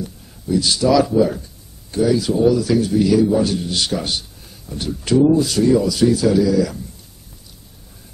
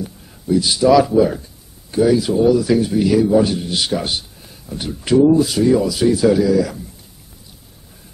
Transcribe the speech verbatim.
we'd start work, going through all the things we here wanted to discuss, until two, three, or three thirty a m